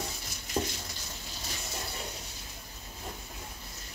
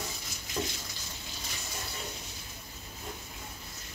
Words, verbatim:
(no speech)